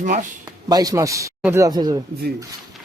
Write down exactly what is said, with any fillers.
মাস বাইশ মাস মধ্যে দাঁত হয়ে যাবে। জি